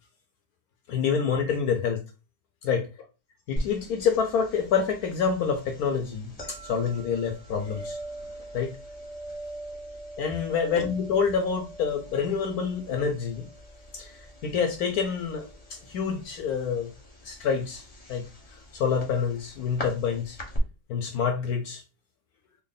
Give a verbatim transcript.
and even monitoring their health. Right. It's, it's, it's a perfect a perfect example of technology solving real life problems. Right. And when, when you told about uh, renewable energy, it has taken huge uh, strides, like solar panels, wind turbines, and smart grids.